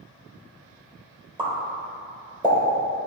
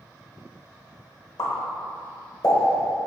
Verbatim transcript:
(no speech)